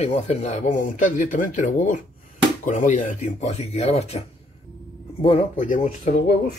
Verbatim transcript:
No vamos a hacer nada, vamos a montar directamente los huevos con la máquina del tiempo, así que a la marcha. Bueno, pues ya hemos hecho los huevos.